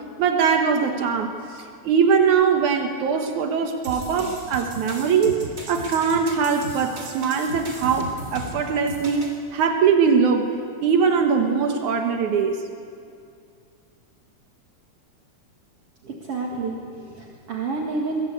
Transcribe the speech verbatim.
but that was the charm. Even now, when those photos pop up as memories, I can't help but smile at how effortlessly happily we looked, even on the most ordinary days. Exactly. And even